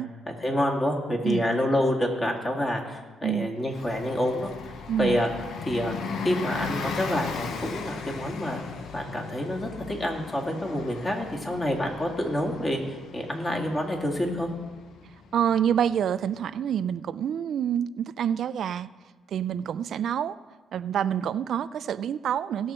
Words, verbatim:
Lại thấy ngon, đúng không? Bởi vì, Ừm. à, lâu lâu được, à, cháo gà lại, à, nhanh khỏe, nhanh ốm, đúng không? Vậy, Ừm. à, thì, à, khi mà ăn món cháo gà này cũng là cái món mà bạn cảm thấy nó rất là thích ăn so với các vùng miền khác ấy, thì sau này bạn có tự nấu để để ăn lại cái món này thường xuyên không? Ờ, như bây giờ thỉnh thoảng thì mình cũng thích ăn cháo gà thì mình cũng sẽ nấu, và và mình cũng có cái sự biến tấu nữa. Ví